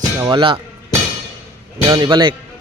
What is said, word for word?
Nawala. Yun, ibalik.